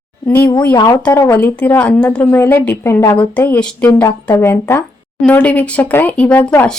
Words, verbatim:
ನೀವು ಯಾವ ಥರ ಹೊಲಿತೀರಾ ಅನ್ನೋದ್ರ ಮೇಲೆ ಡಿಪೆಂಡ್ ಆಗುತ್ತೆ ಎಷ್ಟು ದಿಂಡು ಆಗ್ತವೆ ಅಂತ. ನೋಡಿ ವೀಕ್ಷಕರೇ, ಇವಾಗಲೂ ಅಷ್ಟು